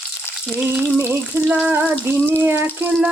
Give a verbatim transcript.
এই মেঘলা দিনে একলা